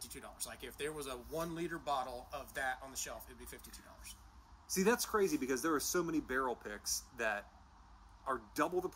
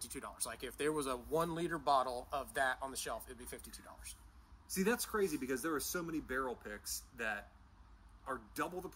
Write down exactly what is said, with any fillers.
fifty-two dollars. Like if there was a one liter bottle of that on the shelf, it'd be fifty-two dollars. See, that's crazy because there are so many barrel picks that are double the